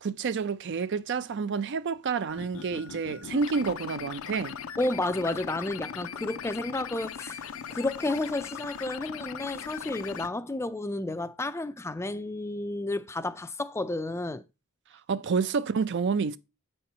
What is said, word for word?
구체적으로 계획을 짜서 한번 해 볼까라는 게 이제 생긴 거구나 너한테. 어 맞아, 맞아. 나는 약간 그렇게 생각을 그렇게 해서 시작을 했는데 사실 이제 나 같은 경우는 내가 다른 간행을 받아 봤었거든. 아 벌써 그런 경험이 있